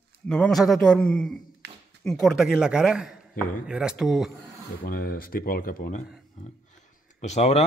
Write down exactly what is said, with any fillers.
Nos vamos a tatuar un, un corte aquí en la cara. Sí. Y verás tú. Le pones tipo Al Capone. Pues ahora